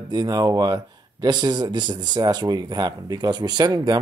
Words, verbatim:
you know, uh, this is this is a disaster waiting to happen, because we're sending them